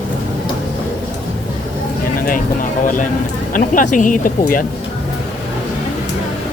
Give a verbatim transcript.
Yan na guys, kumakawala naman. Anong klaseng hito po yan?